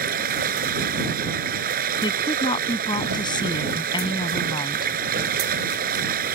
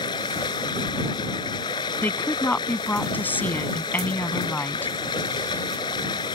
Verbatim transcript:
They could not be brought to see it in any other light.